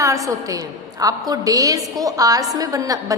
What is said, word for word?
hours होते हैं, आपको डेज को आवर्स में बनना